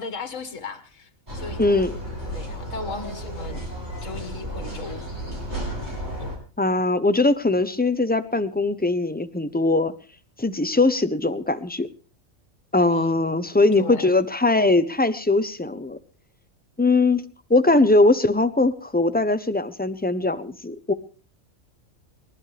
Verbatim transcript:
在家休息啦。休息嗯，对呀，但我很喜欢周一或者周五。啊，我觉得可能是因为在家办公给你很多自己休息的这种感觉，嗯，所以你会觉对，得太太休闲了。嗯，我感觉我喜欢混合，我大概是两三天这样子。我